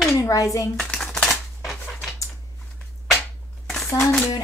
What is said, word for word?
Moon and rising. Sun, moon,